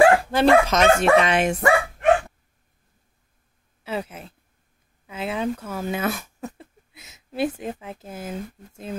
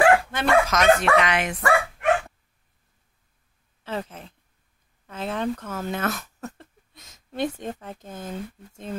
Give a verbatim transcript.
Let me pause you guys. Okay. I got him calm now. Let me see if I can zoom